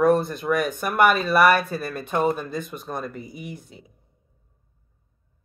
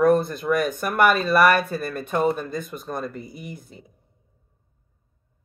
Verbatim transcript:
Rose is red. Somebody lied to them and told them this was going to be easy.